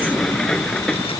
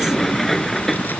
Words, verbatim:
(no speech)